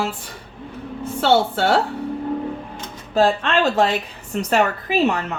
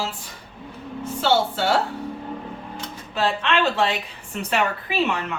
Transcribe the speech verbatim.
salsa, but I would like some sour cream on mine.